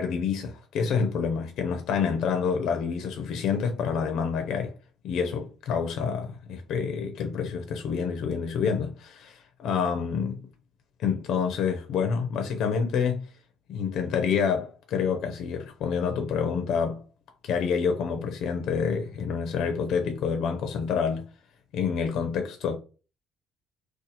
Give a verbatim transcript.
divisas, que ese es el problema, es que no están entrando las divisas suficientes para la demanda que hay y eso causa espe- que el precio esté subiendo y subiendo y subiendo. Am, entonces, bueno, básicamente intentaría, creo que así, respondiendo a tu pregunta, ¿qué haría yo como presidente en un escenario hipotético del Banco Central en el contexto